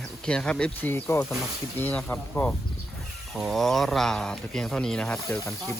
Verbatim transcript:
โอเคนะครับ เอฟ ซี ก็สำหรับคลิปนี้นะครับก็ขอลาไปเพียงเท่านี้นะครับเจอกันคลิป